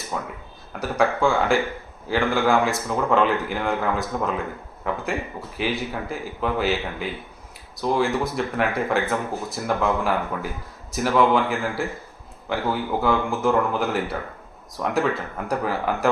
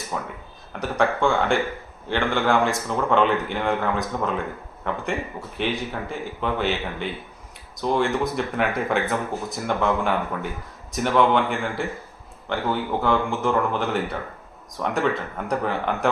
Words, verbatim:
తీసుకోండి. అంతకు తక్కువ అంటే ఏడు వందల గ్రాములు వేసుకున్నా కూడా పర్వాలేదు, ఎనిమిది వందల గ్రాములు వేసుకున్నా పర్వాలేదు, కాకపోతే ఒక కేజీ కంటే ఎక్కువ వేయకండి. సో ఎందుకోసం చెప్తున్నా అంటే ఫర్ ఎగ్జాంపుల్ ఒక చిన్న బాబునా అనుకోండి, చిన్న బాబు వానికి ఏంటంటే వారికి ఒక ముద్ద రెండు ముద్దలు తింటాడు. సో అంత పెట్టండి, అంత అంత